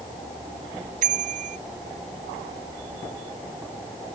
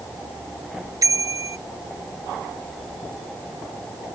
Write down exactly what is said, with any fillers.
(no speech)